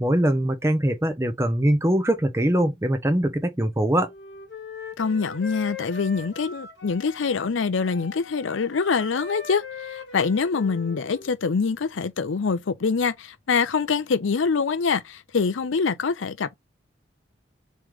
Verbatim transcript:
Mỗi lần mà can thiệp á, đều cần nghiên cứu rất là kỹ luôn để mà tránh được cái tác dụng phụ á. Công nhận nha, tại vì những cái những cái thay đổi này đều là những cái thay đổi rất là lớn á chứ. Vậy nếu mà mình để cho tự nhiên có thể tự hồi phục đi nha, mà không can thiệp gì hết luôn á nha, thì không biết là có thể gặp